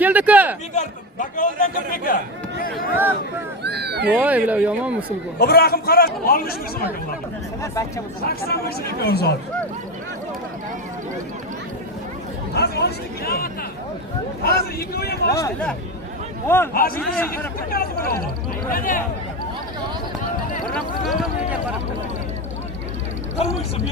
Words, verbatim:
Keldi-ku. Bakovuldan kirdik-ku. Voy, bular yomon musulku. Ibrohim qara, oltmish ming so'm ekan ular. sakson ming so'm ekan zot. Hozir olishdik. Hozir ikkovi ham olishdik. Hozir ikki qarab qoldi. Qarab qoldim, nega qarab qoldim?